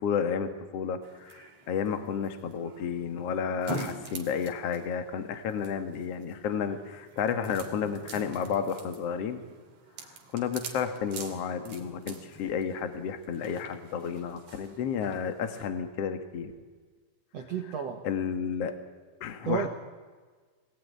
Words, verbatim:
الطفولة، أيام الطفولة، أيام ما كناش مضغوطين ولا حاسين بأي حاجة. كان آخرنا نعمل إيه يعني؟ آخرنا تعرف إحنا لو كنا بنتخانق مع بعض وإحنا صغيرين كنا بنتصالح تاني يوم عادي، وما كانش في أي حد بيحمل لأي حد ضغينة. كانت الدنيا أسهل من كده بكتير. أكيد طبعا. ال... واحد هو